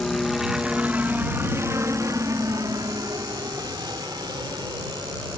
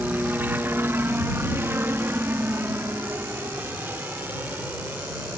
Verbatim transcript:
(no speech)